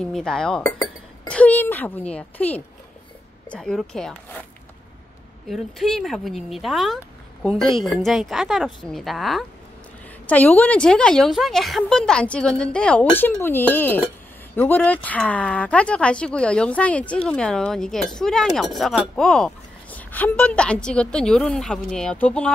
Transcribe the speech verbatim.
입니다요. 트임 화분이에요. 트임. 자, 요렇게요. 요런 트임 화분입니다. 공정이 굉장히 까다롭습니다. 자, 요거는 제가 영상에 한 번도 안 찍었는데요. 오신 분이 요거를 다 가져가시고요. 영상에 찍으면은 이게 수량이 없어갖고 한 번도 안 찍었던 요런 화분이에요. 도봉